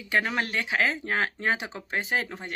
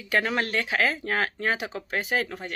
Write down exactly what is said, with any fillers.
ganama illee ka'e nyaata qopheessee dhufa.